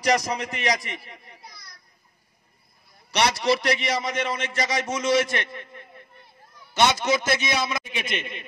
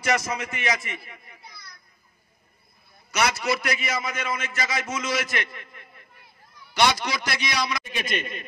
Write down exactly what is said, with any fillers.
পঞ্চায়েত সমিতি আছি, কাজ করতে গিয়ে আমাদের অনেক জায়গায় ভুল হয়েছে, কাজ করতে গিয়ে আমরা দেখেছি